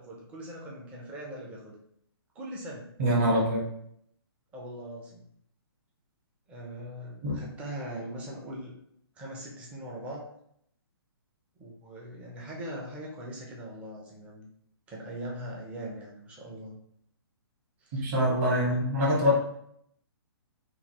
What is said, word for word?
ياخدها، كل سنة كان كان فريقنا اللي بياخدها، كل سنة. يا نهار أبيض. اه والله العظيم. آه خدتها مثلا أقول خمس ست سنين ورا بعض، ويعني حاجة حاجة كويسة كده والله العظيم يا ابني. كان أيامها أيام يعني ما شاء الله. إن شاء الله يعني أنا كنت